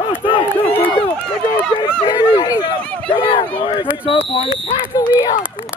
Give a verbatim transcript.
Good job, boys. Tackle me up.